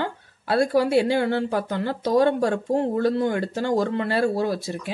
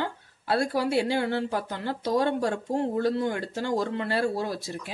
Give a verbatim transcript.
அதுக்கு வந்து என்ன வேணும்னு பார்த்தோம்னா துவரம் பருப்பும் உளுந்தும் எடுத்து நான் ஒரு மணி நேரம் ஊற வச்சிருக்கேன்.